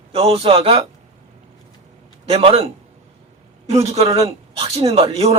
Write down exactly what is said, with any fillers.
여호수아가 내 말은 이루어질 거라는 확신인 말을 예언